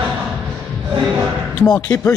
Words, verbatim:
Come on, keep pushing.